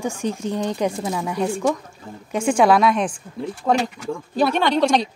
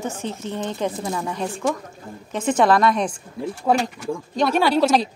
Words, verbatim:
तो सीख रही है ये कैसे बनाना है, इसको कैसे चलाना है इसको। ये